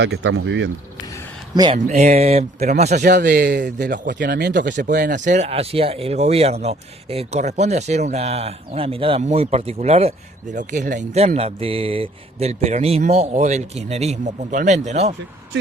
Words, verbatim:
que estamos viviendo. Bien, eh, pero más allá de, de los cuestionamientos que se pueden hacer hacia el gobierno, eh, corresponde hacer una, una mirada muy particular de lo que es la interna de, del peronismo o del kirchnerismo puntualmente, ¿no? Sí. Sí.